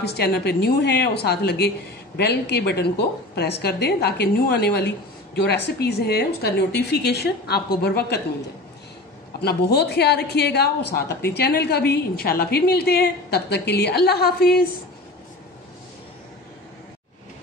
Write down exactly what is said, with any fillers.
इस चैनल पे न्यू है और साथ लगे बेल के बटन को प्रेस कर दें ताकि न्यू आने वाली जो रेसिपीज है उसका नोटिफिकेशन आपको बर वक्त मिल जाए। अपना बहुत ख्याल रखिएगा और साथ अपने चैनल का भी। इंशाल्लाह फिर मिलते हैं, तब तक के लिए अल्लाह हाफिज।